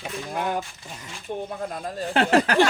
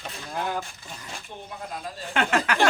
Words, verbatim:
ครับโชว์มาขนาดนั้นเลย